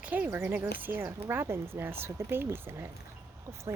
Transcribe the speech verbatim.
Okay, we're gonna go see a robin's nest with the babies in it. Hopefully